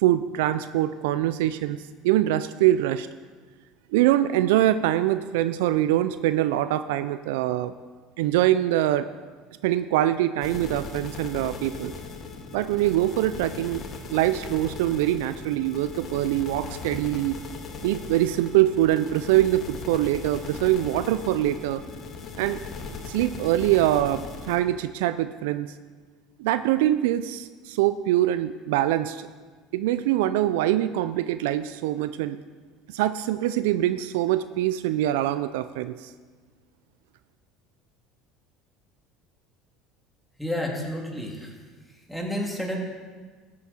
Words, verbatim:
food, transport, conversations, even rest feel rushed. We don't enjoy our time with friends, or we don't spend a lot of time with uh, enjoying the spending quality time with our friends and uh, people. But when you go for a trekking, life slows down very naturally. You wake up early, walk steadily, eat very simple food, and preserving the food for later, preserving water for later, and sleep early, uh, having a chit chat with friends. That routine feels so pure and balanced. It makes me wonder why we complicate life so much when such simplicity brings so much peace when we are along with our friends. Yeah, absolutely. And then sudden